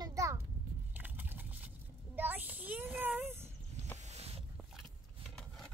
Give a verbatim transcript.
Да. Да, сильно.